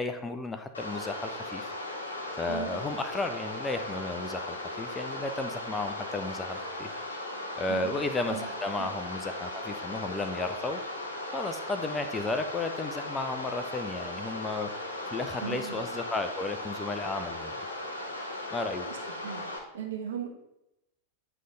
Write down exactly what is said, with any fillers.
يحملون حتى المزاح الخفيف، إمم. فهم أحرار يعني لا يحملون المزاح الخفيف، يعني لا تمزح معهم حتى المزاح الخفيف. آآ اهم. وإذا مسحت معهم مزحًا خفيفًا وهم لم يرضوا، خلاص قدم اعتذارك ولا تمزح معهم مرة ثانية، يعني هم في الآخر ليسوا إمم. أصدقائك ولكن زملاء عمل يعني، ما رأيك؟ صحيح. اللي هم